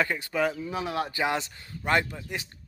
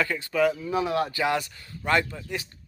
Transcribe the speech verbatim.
expert, none of that jazz, right? But this